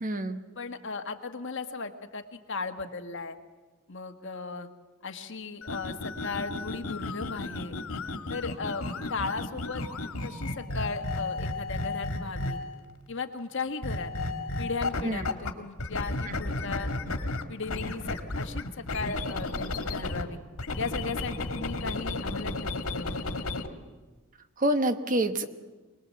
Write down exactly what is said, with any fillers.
हं. पण अ, आता तुम्हाला असं वाटतं का, की काळ बदललाय. मग अ, अशी अ, सकाळ थोडी दुर्लभ आहे. तर अ, काळासोबत कशी सकाळ अ, एखाद्या घरात व्हावी किंवा तुमच्याही घरात पिढ्यानपिढ्या म्हणजे हं. तुमच्याही पुढच्या पिढीनेही स अशीच सकाळ अ, त्यांची घालवावी. या सगळ्यासाठी तुम्ही काही आम्हाला टिप्स द्याल का? हो, नक्कीच.